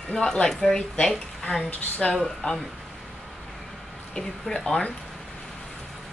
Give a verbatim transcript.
not like very thick, and so um, if you put it on,